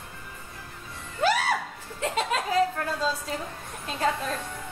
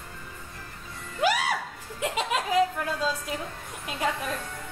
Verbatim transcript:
Went in front of those two and got their